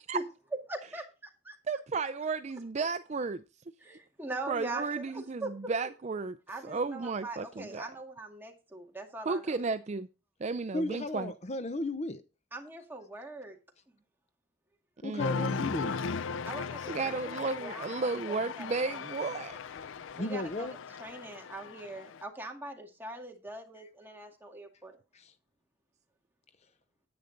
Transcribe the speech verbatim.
The priorities backwards. No, priorities is backwards. Oh my I, fucking okay, God. I know what I'm next to. That's all. Who I kidnapped you? Let me know. Who, Blink twice. Honey, who you with? I'm here for work. Mm. I got a little, a little work, babe. What? You gotta go to training out here. Okay, I'm by the Charlotte Douglas International Airport.